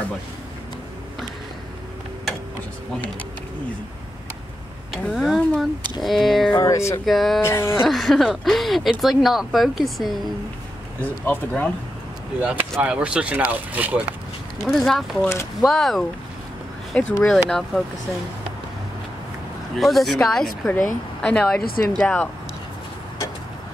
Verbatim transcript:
Buddy. Watch this. One hand. Easy. Come on. There All right, we so go. It's like not focusing. Is it off the ground? Dude, that's alright, we're switching out real quick. What is that for? Whoa! It's really not focusing. You're oh, the sky's pretty. I know, I just zoomed out.